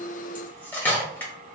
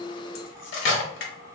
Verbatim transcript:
(no speech)